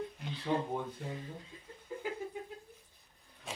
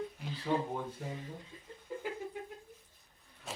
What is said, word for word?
কি সব বলছে আমরা